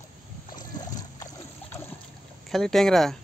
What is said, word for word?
खाली टेंगरा